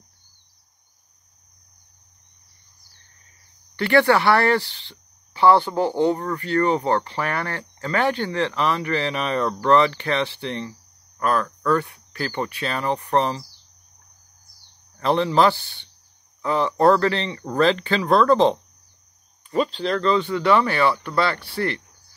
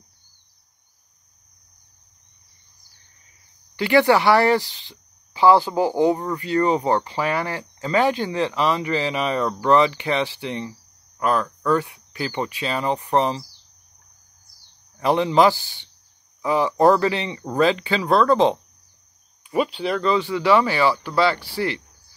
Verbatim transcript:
To get the highest possible overview of our planet, imagine that Andre and I are broadcasting our Earth People channel from Elon Musk's uh, orbiting red convertible. Whoops, there goes the dummy out the back seat.